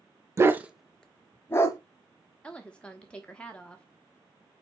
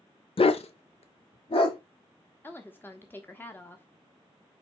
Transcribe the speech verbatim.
Ella has gone to take her hat off.